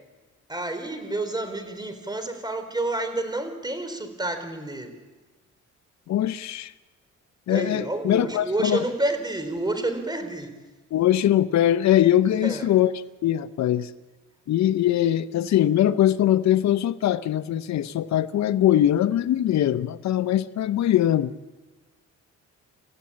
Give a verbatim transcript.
Aí, meus amigos de infância falam que eu ainda não tenho sotaque mineiro. Oxe. É, é, a primeira coisa que hoje eu não perdi. Hoje eu não perdi. Hoje não perde. É, e eu ganhei esse É. hoje aqui, rapaz. E, e, é, assim, a primeira coisa que eu notei foi o sotaque, né? Eu falei assim, esse sotaque ou é goiano ou é mineiro. Não tava mais para goiano.